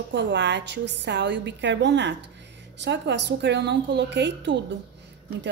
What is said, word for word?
chocolate, o sal e o bicarbonato. Só que o açúcar eu não coloquei tudo. Então,